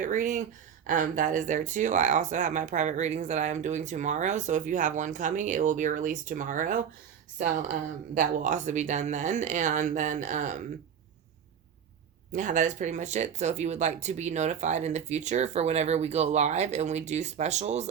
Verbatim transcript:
reading, um, that is there too. I also have my private readings that I am doing tomorrow. So if you have one coming, it will be released tomorrow. So um, that will also be done then. And then, um, yeah, that is pretty much it. So if you would like to be notified in the future for whenever we go live and we do specials,